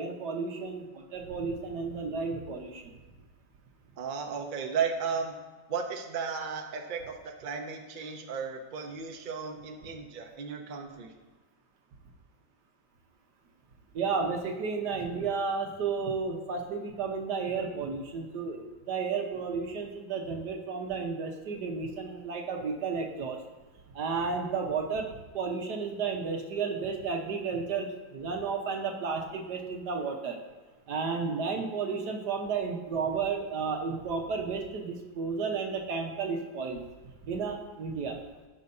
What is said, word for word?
air pollution, water pollution, and the light pollution. Ah, okay. Like, um, what is the effect of the climate change or pollution in India, in your country? Yeah, basically in the India, so firstly we come in the air pollution. So the air pollution is the generated from the industry emission like a vehicle exhaust. And the water pollution is the industrial waste, agriculture runoff, and the plastic waste in the water. And land pollution from the improper, uh, improper waste disposal and the chemical spoils in uh, India.